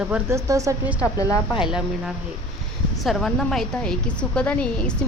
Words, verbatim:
जबरदस्त असं ट्विस्ट आपल्याला पाहायला मिळणार आहे. सर्वांना माहीत आहे की सुखदाने